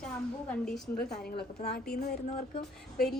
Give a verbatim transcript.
Shampoo, conditioner കാര്യങ്ങളൊക്കെ. അപ്പോൾ നാട്ടിൽ നിന്ന് വരുന്നവർക്കും വലിയ